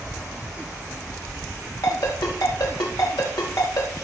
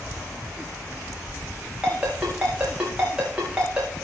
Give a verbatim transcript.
(no speech)